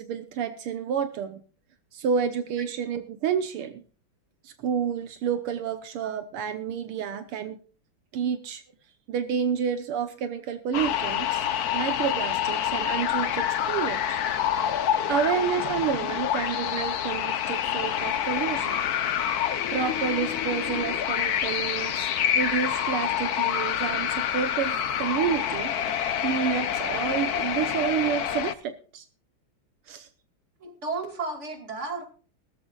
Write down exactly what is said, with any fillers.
threats in water. So, education is essential. Schools, local workshop, and media can teach the dangers of chemical pollutants, microplastics, and untreated sewage. Awareness alone can reduce the holistic source of pollution. Proper disposal of chemicals, reduced plastic use, and supportive community makes all this all makes a difference. Don't forget the